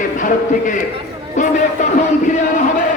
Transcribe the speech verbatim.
ভারত থেকে কবে কখন ফিরে আনা হবে?